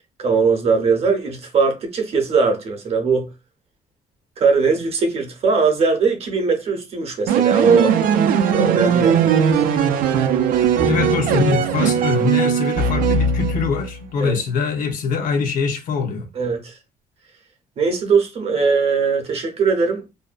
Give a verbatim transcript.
Kavanozlar yazar. İrtifa arttıkça fiyatı da artıyor. Mesela bu Karadeniz yüksek irtifa. Azer'de iki bin metre üstüymüş mesela. O evet dostum, irtifa istiyorum. Her seviyede farklı bitki türü var. Dolayısıyla evet, hepsi de ayrı şeye şifa oluyor. Evet. Neyse dostum, ee, teşekkür ederim.